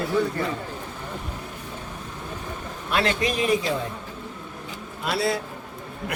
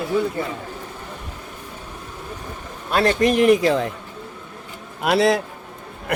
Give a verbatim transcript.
ઝૂલ કહેવાય, આને પિંજણી કહેવાય, આને